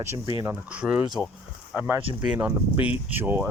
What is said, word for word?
Imagine being on a cruise, or imagine being on the beach, or